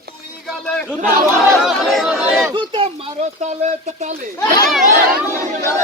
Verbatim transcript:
মারো তালে তালে